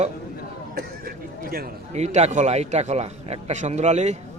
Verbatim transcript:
ইটা খোলা ইটা খোলা একটা সুন্দরালি